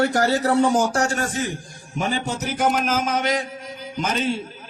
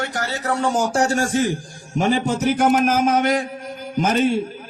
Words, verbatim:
કોઈ કાર્યક્રમનો મોહતાજ નથી. મને પત્રિકામાં નામ આવે, મારી